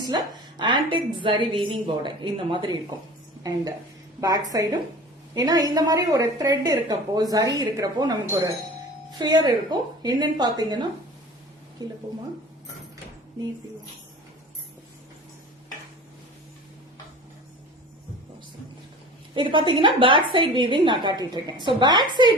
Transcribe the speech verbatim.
Antique zari weaving border இந்த மாதிரி இருக்கும். அண்ட் பேக் சைடும் ஏன்னா இந்த மாதிரி ஒரு த்ரெட் இருக்கப்போ ஜரி இருக்கிறப்போ நமக்கு ஒரு ஃபியர் இருக்கும். என்னன்னு பாத்தீங்கன்னா கீழே போமா இது பாத்தீங்கன்னா பேக் சைட் வீவிங் நான் காட்டிட்டு இருக்கேன். So back side